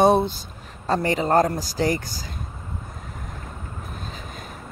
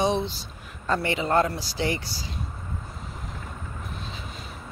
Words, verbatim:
I made a lot of mistakes.